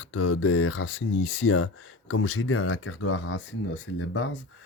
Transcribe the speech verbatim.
des racines ici, hein. Comme j'ai dit, la carte de la racine, c'est les bases.